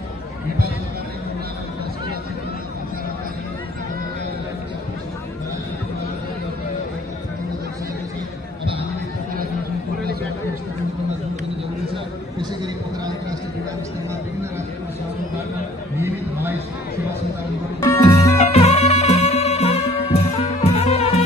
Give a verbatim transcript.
त्यसै गरी पन्ध्र अन्तर्राष्ट्रिय क्रीडा स्तरमा विभिन्न राष्ट्रको सहभागिताबाट नियमित भए सेवा सञ्चालन गर्नु